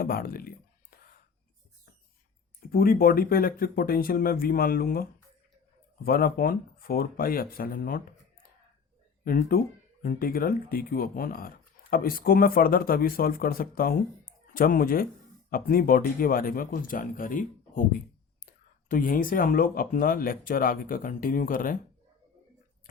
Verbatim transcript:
बाहर ले लिया। पूरी बॉडी पे इलेक्ट्रिक पोटेंशियल मैं V मान लूंगा, one upon four pi epsilon not into integral T Q upon are. अब इसको मैं फर्दर तभी सॉल्व कर सकता हूँ जब मुझे अपनी बॉडी के बारे में कुछ जानकारी होगी। तो यहीं से हम लोग अपना लेक्चर आगे का कंटिन्यू कर रहे हैं।